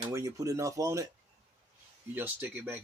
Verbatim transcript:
And when you put enough on it, you just stick it back